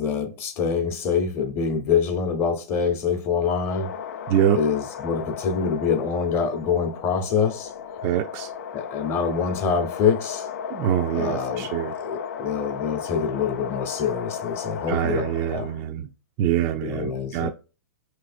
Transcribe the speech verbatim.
that staying safe and being vigilant about staying safe online yep. is going to continue to be an ongoing process. Facts. And not a one-time fix. Oh, yeah, um, for sure. They'll, they'll take it a little bit more seriously. So hopefully, I, yeah, man. Yeah, man. Yeah, man. So,